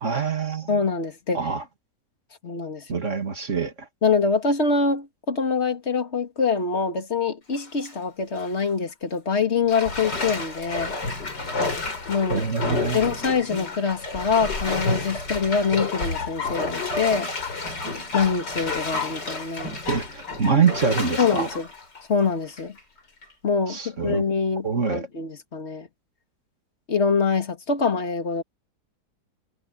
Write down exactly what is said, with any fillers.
へえ。そうなんです。で、あ、そうなんですよ。羨ましい。なので私の子供が行ってる保育園も別に意識したわけではないんですけど、バイリンガル保育園で、もうへゼロさい児のクラスから必ずひとりはネイティブの先生がいて、毎日英語があるみたいな。毎日あるんですか？そうなんですよ。そうなんです。もう普す通に、ごい。なんていうんですかね、いろんな挨拶とかも英語